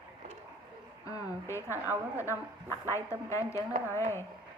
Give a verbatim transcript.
Ừ, cái khăn âu nó thôi, đặt đây tôm cái chân đó thôi.